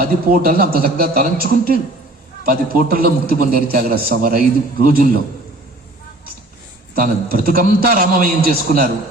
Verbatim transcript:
పది పూటలను అంత చక్కగా తలంచుకుంటే పది పూటల్లో ముక్తి పొందారు త్యాగరాజ స్వామి ఐదు రోజుల్లో తన బ్రతుకంతా రామమయం చేసుకున్నారు.